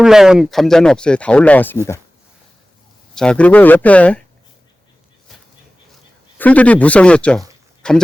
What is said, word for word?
올라온 감자는 없어요. 다 올라왔습니다. 자, 그리고 옆에 풀들이 무성했죠.